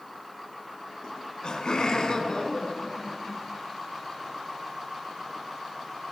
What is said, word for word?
(no speech)